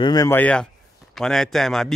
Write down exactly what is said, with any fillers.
Remember, yeah, one night time I